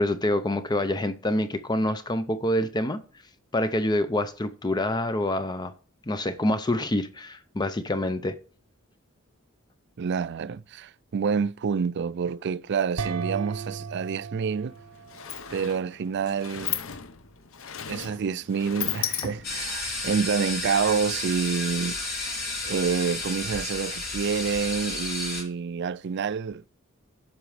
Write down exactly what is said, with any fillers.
Por eso te digo, como que vaya gente también que conozca un poco del tema para que ayude o a estructurar o a, no sé, como a surgir, básicamente. Claro, buen punto, porque claro, si enviamos a, a diez mil, pero al final esas diez mil entran en caos y eh, comienzan a hacer lo que quieren y al final